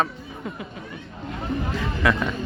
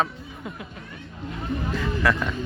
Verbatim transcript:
ครับ